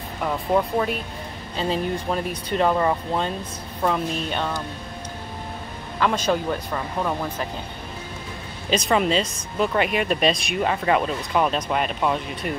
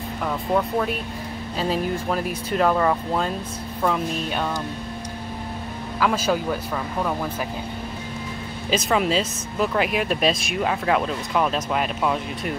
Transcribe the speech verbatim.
uh, four forty, and then use one of these two dollar off ones from the, um, I'm going to show you what it's from. Hold on one second. It's from this book right here, The Best You. I forgot what it was called. That's why I had to pause you too.